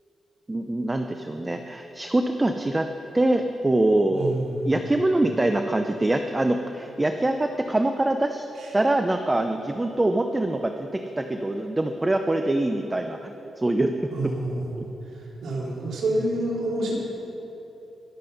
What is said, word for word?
んん、なんでしょうね、仕事とは違って、こう、焼き物みたいな感じで、やあの、焼き上がって窯から出したら、なんかあの、自分と思ってるのが出てきたけど、でもこれはこれでいいみたいな、そういう。うんうんうん。なるほど。そういう面白